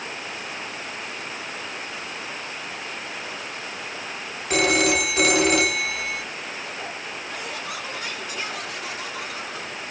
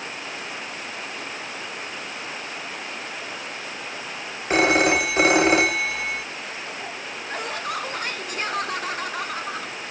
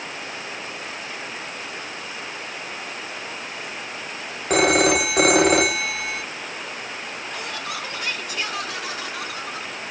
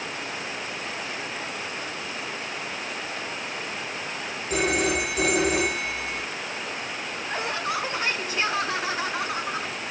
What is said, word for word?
(no speech)